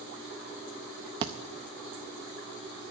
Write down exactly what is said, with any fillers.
(no speech)